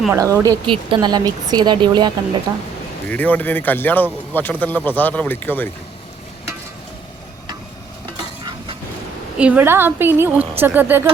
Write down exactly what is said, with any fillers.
മുളക് പൊടിയൊക്കെ ഇട്ട് നല്ല മിക്സ് ചെയ്ത് അടിപൊളിയാക്കണ്ട കേട്ടോ. വീഡിയോ കണ്ടിട്ട് ഇനി കല്യാണ ഭക്ഷണത്തിനുള്ള പ്രസാദം വിളിക്കുമെന്ന് എനിക്ക്. ഇവിടെ അപ്പം ഇനി ഉച്ചക്കത്തേക്ക്